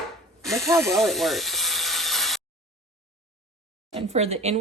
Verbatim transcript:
Look how well it works. And for the inward